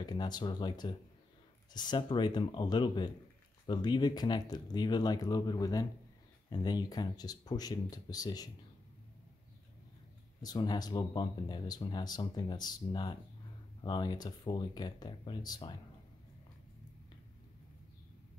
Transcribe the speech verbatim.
and that's sort of like to to separate them a little bit, but leave it connected, leave it like a little bit within, and then you kind of just push it into position. This one has a little bump in there. This one has something that's not allowing it to fully get there, but it's fine.